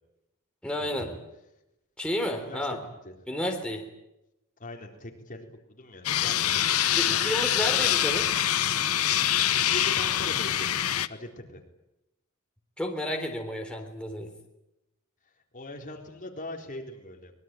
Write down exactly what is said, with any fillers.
Aynen. Şeyi mi? Ha. Üniversite. Üniversiteyi. Aynen, teknikerlik okudum ya. İki, iki yıllık neredeydi senin? İki yıllık Ankara'daydı. Hacettepe. Çok merak ediyorum o yaşantında senin. O yaşantımda daha şeydim böyle.